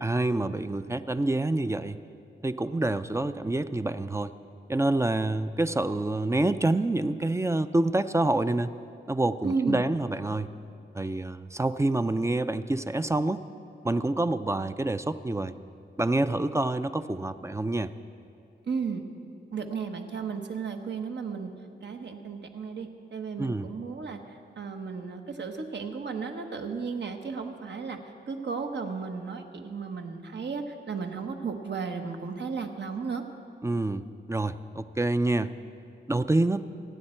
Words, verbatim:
Ai mà bị người khác đánh giá như vậy thì cũng đều sẽ có cái cảm giác như bạn thôi. Cho nên là cái sự, ờ, né tránh những cái, ơ, tương tác xã hội này nè, nó vô cùng chính Ừm. đáng thôi bạn ơi. Thì, ờ, sau khi mà mình nghe bạn chia sẻ xong á, mình cũng có một vài cái đề xuất như vầy, bạn nghe thử coi nó có phù hợp bạn hông nha. Ừm, được nè, bạn cho mình xin lời khuyên để mà mình cải thiện tình trạng này đi. Tại vì mình cũng Ừm. muốn là, ờ, mình, ờ cái sự xuất hiện của mình á nó tự nhiên nè, chứ hổng phải là cứ cố gồng mình nói chuyện mà mình thấy á là mình hổng có thuộc về, rồi mình cũng thấy lạc lõng nữa. Ừm, rồi, ô kê nha. Đầu tiên á